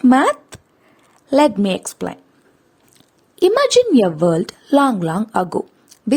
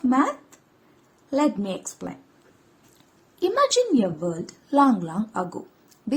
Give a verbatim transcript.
math? Let me explain. Imagine a world long, long ago